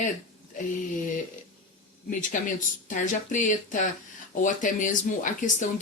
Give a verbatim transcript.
é, medicamentos tarja preta, ou até mesmo a questão